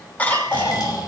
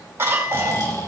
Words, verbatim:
(no speech)